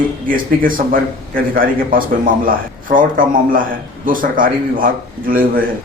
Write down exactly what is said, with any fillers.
DSP के संपर्क के अधिकारी के पास कोई मामला है, फ्रॉड का मामला है, दो सरकारी विभाग जुड़े हुए हैं,